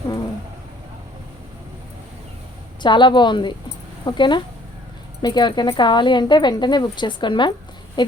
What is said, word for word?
చాలా బాగుంది. ఓకేనా, మీకు ఎవరికైనా కావాలి అంటే వెంటనే బుక్ చేసుకోండి మ్యామ్.